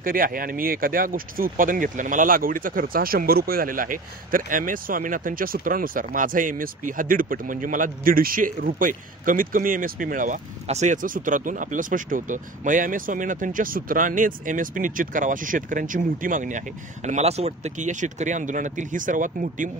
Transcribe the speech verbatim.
शेतकरी आहे आणि मी एखाद्या गोष्टीचं उत्पादन घेतलं आणि मला लागवडीचा खर्च हा शंभर रुपये झालेला आहे, तर एम एस स्वामीनाथनच्या सूत्रानुसार माझा एम एस पी हा दीडपट म्हणजे मला दीडशे रुपये कमीत कमी एम एस पी मिळावा असं याचं सूत्रातून आपल्याला स्पष्ट होतं. मग M S स्वामीनाथनच्या सूत्रानेच M S P निश्चित करावा अशी शेतकऱ्यांची मोठी मागणी आहे आणि मला असं वाटतं की या शेतकरी आंदोलनातील ही सर्वात मोठी